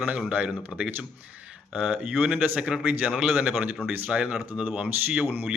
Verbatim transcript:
ഉണ്ടായിരുന്നു. പ്രത്യേകിച്ചും യു എന്നിൻ്റെ സെക്രട്ടറി ജനറൽ തന്നെ പറഞ്ഞിട്ടുണ്ട്, ഇസ്രായേൽ നടത്തുന്നത് വംശീയ ഉന്മൂലനം